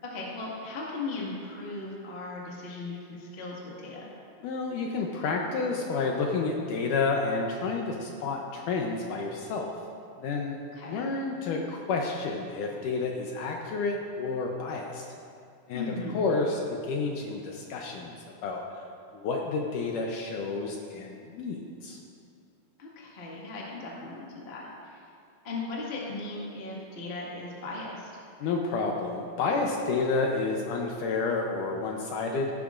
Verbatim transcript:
Okay, well, how can we improve our decision making skills with data? Well, you can practice by looking at data and trying to spot trends by yourself. Then Okay. learn to question if data is accurate or biased. And of Mm-hmm. course, engage in discussions about what the data shows and means. Okay, yeah, I can definitely do that. And what does it mean if data is biased? No problem. Biased data is unfair or one sided